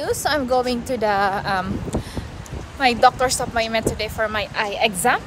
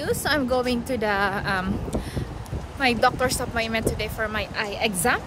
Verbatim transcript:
So I'm going to the um, my doctor's appointment today for my eye exam.